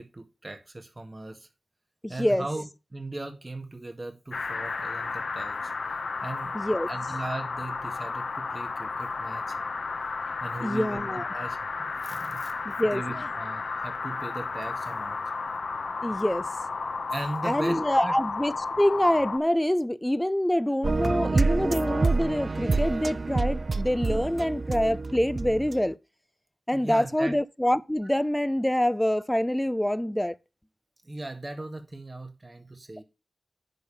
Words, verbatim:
took taxes from us, and how Yes, India came together to fought against the tax. And at the yes, last, they decided to play cricket match, and who will win the yeah, match, they yes, will uh, have to pay the tax amount. yes. And the And best uh, part, uh, which thing I admire is even they don't know, even though they don't know the cricket, they tried, they learned and try, played very well, and yeah, that's how that they fought with them, and they have uh, finally won that. yeah, that was the thing I was trying to say.